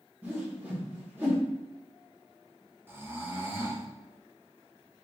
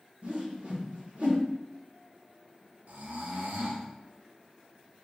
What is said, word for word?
(no speech)